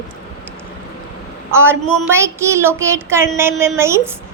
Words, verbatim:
और मुंबई की लोकेट करने में मीन्स